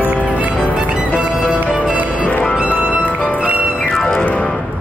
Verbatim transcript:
(no speech)